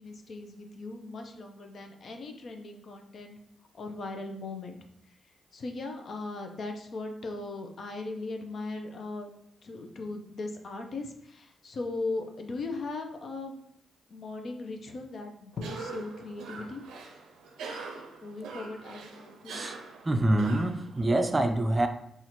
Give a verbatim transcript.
stays with you much longer than any trending content or viral moment. So yeah, uh, that's what uh, I really admire uh, to to this artist. So do you have a morning ritual that boosts your creativity? Moving forward, I should. Mm-hmm. Yes, I do have.